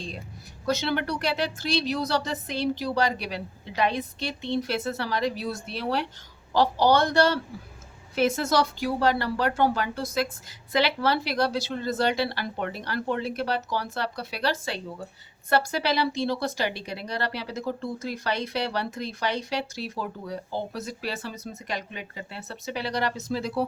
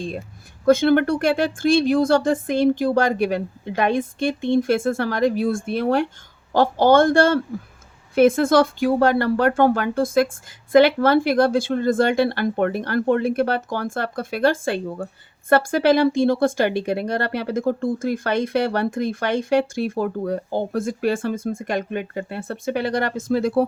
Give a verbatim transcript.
है। Question number two कहते हैं three views of the same cube are given. Dice के तीन फेसेस हमारे व्यूज दिए हुए हैं। Of all the faces of cube are numbered from one two six, select one figure which will result in unfolding. Unfolding के बाद कौन सा आपका फिगर सही होगा। सबसे पहले हम तीनों को स्टडी करेंगे। अगर आप यहाँ पे देखो टू थ्री फाइव है, वन थ्री फाइव है, थ्री फोर टू है, ऑपोजिट पेयर्स हम इसमें से कैलकुलेट करते हैं। सबसे पहले अगर आप इसमें देखो